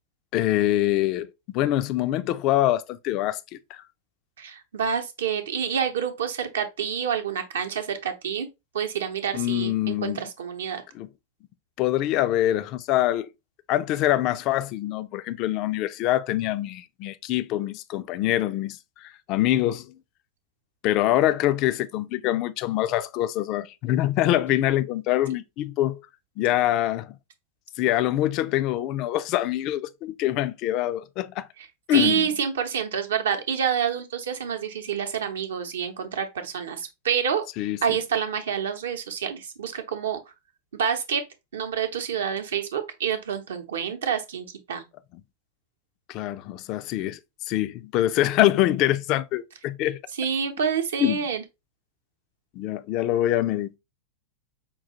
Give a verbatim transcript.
Eh, bueno, en su momento jugaba bastante básquet. Básquet. ¿Y, y hay grupos cerca a ti o alguna cancha cerca a ti? Puedes ir a mirar si Mm, encuentras comunidad. Podría haber, o sea, antes era más fácil, ¿no? Por ejemplo, en la universidad tenía mi, mi equipo, mis compañeros, mis amigos, pero ahora creo que se complican mucho más las cosas. A, a la final encontrar un equipo, ya, sí, a lo mucho tengo uno o dos amigos que me han quedado. Sí, cien por ciento es verdad. Y ya de adultos se hace más difícil hacer amigos y encontrar personas. Pero Sí, ahí sí. está la magia de las redes sociales. Busca como Basket, nombre de tu ciudad en Facebook y de pronto encuentras, quién quita. Claro, o sea, sí, es, sí, puede ser algo interesante. Sí, puede ser. Ya, ya lo voy a medir.